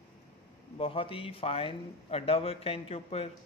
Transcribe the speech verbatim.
बहुत ही फाइन अड्डा वर्क है इनके ऊपर।